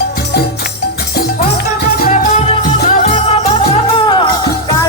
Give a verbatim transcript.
(no speech)